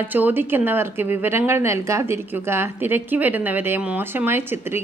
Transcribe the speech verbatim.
ചോദിക്കുന്നവർക്ക് വിവരങ്ങൾ നൽകാതിരിക്കുക, തിരക്കി വരുന്നവരെ മോശമായി ചിത്രീകരിക്കുക.